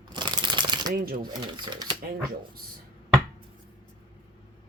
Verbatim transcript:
Angel answers. Angels.